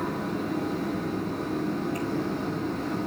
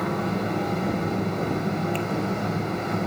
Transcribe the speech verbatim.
(no speech)